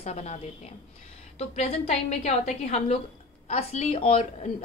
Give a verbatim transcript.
ऐसा बना देते हैं। तो प्रेजेंट टाइम में क्या होता है कि हम लोग असली और